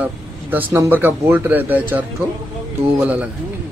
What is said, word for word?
दस नंबर का बोल्ट रहता है चार ठो, तो वो वाला लगाएंगे।